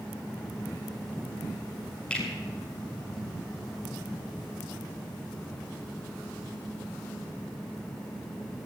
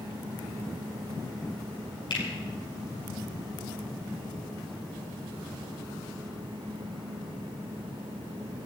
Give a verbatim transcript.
(no speech)